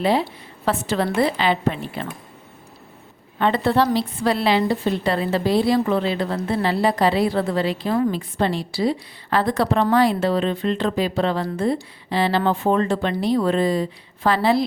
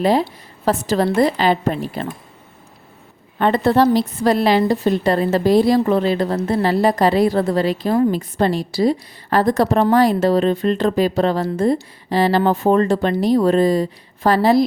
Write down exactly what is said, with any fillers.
First வந்து add பண்ணிக்கணும். அடுத்ததாக மிக்ஸ் வெல் அண்டு ஃபில்டர். இந்த பேரியம் குளோரைடு வந்து நல்லா கரைகிறது வரைக்கும் மிக்ஸ் பண்ணிவிட்டு அதுக்கப்புறமா இந்த ஒரு ஃபில்டர் பேப்பரை வந்து நம்ம ஃபோல்டு பண்ணி ஒரு ஃபனல்